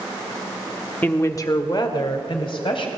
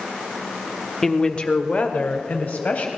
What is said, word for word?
In winter weather, and especially